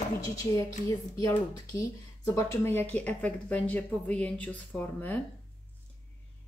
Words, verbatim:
Widzicie, jaki jest bialutki. Zobaczymy, jaki efekt będzie po wyjęciu z formy.